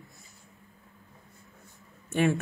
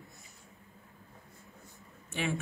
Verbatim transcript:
into